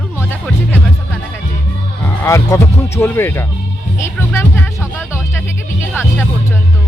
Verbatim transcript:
মজা করছি flavours of রানাঘাটে। আর কতক্ষণ চলবে এটা? এই প্রোগ্রামটা সকাল দশটা থেকে বিকেল পাঁচটা পর্যন্ত।